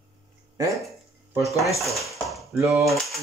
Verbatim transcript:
¿Eh? Pues con esto lo...